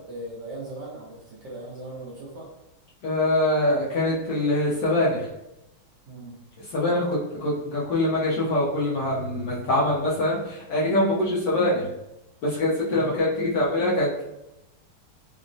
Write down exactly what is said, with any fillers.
إيه، ايام زمان او تفتكر ايام زمان لما تشوفها؟ آه كانت ال- السبانخ. مم. السبانخ كنت كنت كان كل ما اجي اشوفها وكل ما ما تتعمل مثلا، انا كده ما باكلش السبانخ، بس كانت الست لما كانت تيجي تعملها كانت